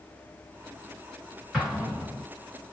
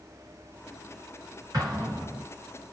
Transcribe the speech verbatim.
(no speech)